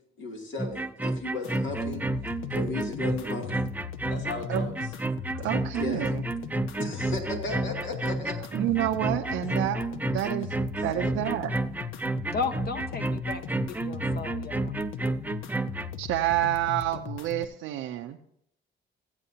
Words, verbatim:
You were seven. If you wasn't pumping, your music wasn't pumping. That's how it goes. Okay. Yeah. You know what? And that that is that is that. Don't don't take me back to video so young. Child, listen.